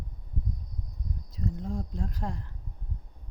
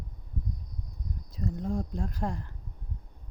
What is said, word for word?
ชนรอบแล้วค่ะ